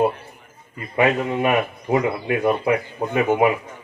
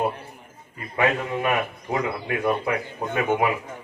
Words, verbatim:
ಈ ಪ್ರೈಸನ್ನು ತೊಗೊಂಡ್ರೆ ಹದಿನೈದು ಸಾವಿರ ರೂಪಾಯಿ ಮೊದಲೇ ಬಹುಮಾನ